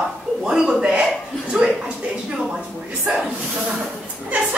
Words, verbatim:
뭐 하는 건데? 저 아직도 엔지니어가 뭔지 모르겠어요.